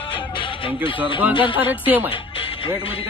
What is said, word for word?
Thank you sir. दोघांचा rate same आहे. Rate मध्ये